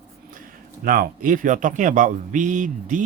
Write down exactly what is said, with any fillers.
Now, if you're talking about V D